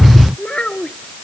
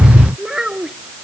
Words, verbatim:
Mouse